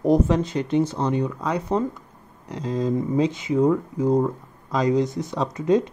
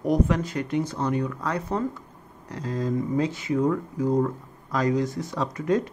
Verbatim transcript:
open settings on your iPhone and make sure your iOS is up to date.